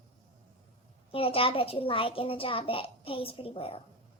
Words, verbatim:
and a job that you like, and a job that pays pretty well.